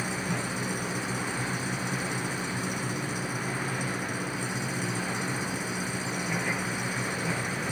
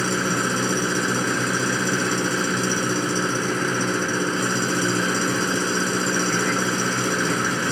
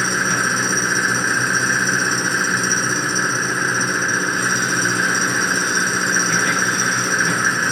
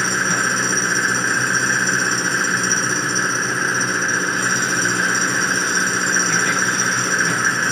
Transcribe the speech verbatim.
(no speech)